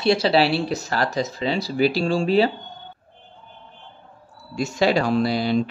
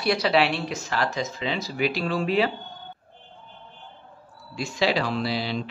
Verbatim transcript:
काफी अच्छा डाइनिंग के साथ है फ्रेंड्स, वेटिंग रूम भी है। दिस साइड हमने